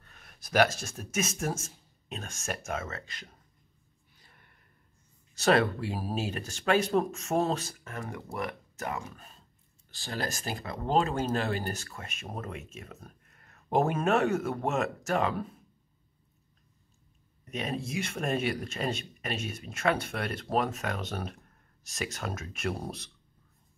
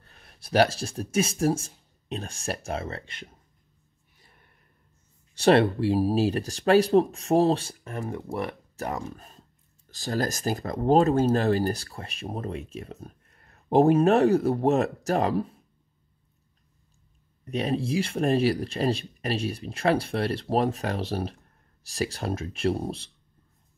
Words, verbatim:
So that's just a distance in a set direction. So we need a displacement, force, and the work done. So let's think about what do we know in this question? What are we given? Well, we know that the work done, the useful energy that the energy has been transferred is one thousand six hundred joules